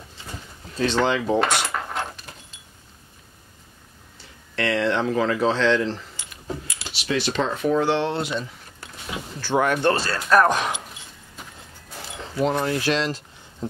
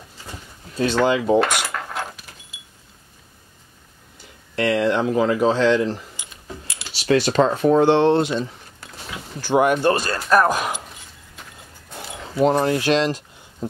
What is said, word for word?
these lag bolts. And I'm going to go ahead and space apart four of those and drive those in. Ow! One on each end and